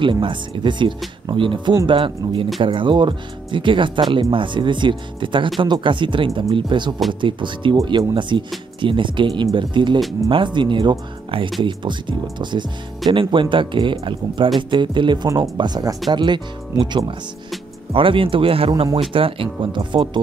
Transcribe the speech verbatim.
más, es decir, no viene funda, no viene cargador, tienes que gastarle más, es decir, te está gastando casi treinta mil pesos por este dispositivo y aún así tienes que invertirle más dinero a este dispositivo. Entonces ten en cuenta que al comprar este teléfono vas a gastarle mucho más. Ahora bien, te voy a dejar una muestra en cuanto a fotos